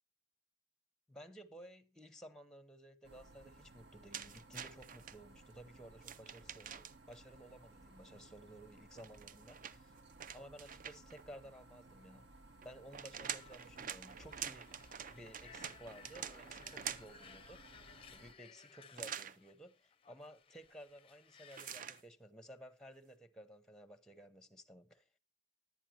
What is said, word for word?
Bence Boye ilk zamanlarında özellikle Galatasaray'da hiç mutlu değildi. Gittiğinde çok mutlu olmuştu. Tabii ki orada çok başarısı oldu. Başarılı olamadı diyeyim. Başarısız oldu doğru ilk zamanlarında. Ama ben açıkçası tekrardan almazdım ya. Ben onun başarılı olacağını düşünmüyorum. Çok iyi bir eksik vardı. O eksik çok güzel dolduruyordu. Büyük bir eksik çok güzel dolduruyordu. Ama tekrardan aynı senaryo gerçekleşmedi. Mesela ben Ferdi'nin de tekrardan Fenerbahçe'ye gelmesini istemem.